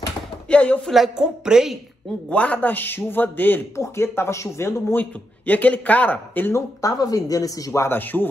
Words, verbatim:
E aí eu fui lá e comprei um guarda-chuva dele, porque estava chovendo muito. E aquele cara, ele não estava vendendo esses guarda-chuva